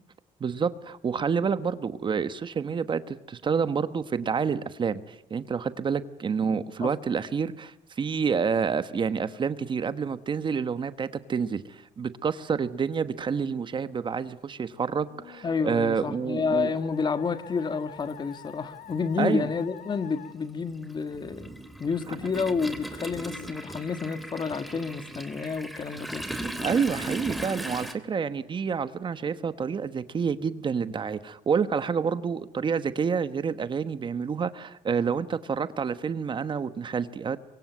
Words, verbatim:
بالظبط. وخلي بالك برضو آه، السوشيال ميديا بقت تستخدم برضو في الدعاية للأفلام. يعني انت لو خدت بالك انه في الوقت الأخير في آه، أف- يعني أفلام كتير قبل ما بتنزل الأغنية بتاعتها بتنزل بتكسر الدنيا، بتخلي المشاهد بيبقى عايز يخش يتفرج. ايوه ايوه آه، صح، هي و... و... هم بيلعبوها كتير قوي الحركه دي الصراحه، وبتجيب يعني، هي ايوه دايما بت- بتجيب فيوز كتيره، وبتخلي الناس متحمسه انها تتفرج على الفيلم مستنياه والكلام ده كله. ايوه حقيقي فعلا. وعلى فكره يعني دي على فكره انا شايفها طريقه ذكيه جدا للدعايه. واقول لك على حاجه برضو طريقه ذكيه غير الاغاني بيعملوها. آه، لو انت اتفرجت على فيلم انا وابن خالتي